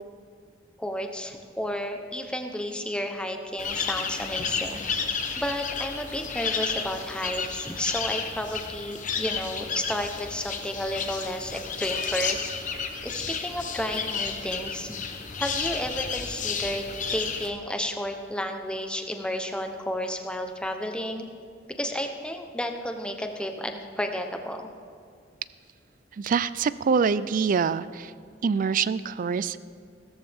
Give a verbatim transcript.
Courts or even glacier hiking sounds amazing. But I'm a bit nervous about heights, so I'd probably, you know, start with something a little less extreme first. Speaking of trying new things, have you ever considered taking a short language immersion course while traveling? Because I think that could make a trip unforgettable. That's a cool idea. Immersion course.